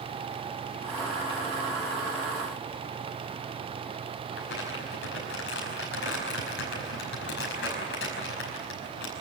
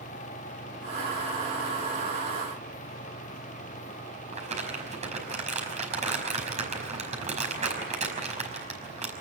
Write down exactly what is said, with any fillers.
(no speech)